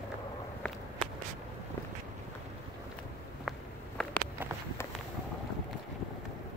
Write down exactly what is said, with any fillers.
(no speech)